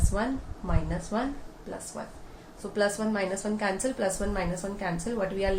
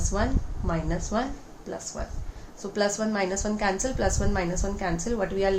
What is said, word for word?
one minus one plus one. So plus one minus one cancel, plus one minus one cancel. What we are